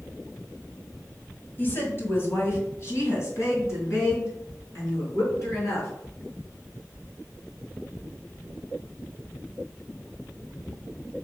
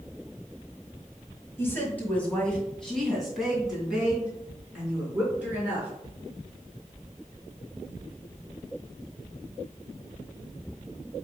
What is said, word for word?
He said to his wife, "She has begged and begged, and you have whipped her enough."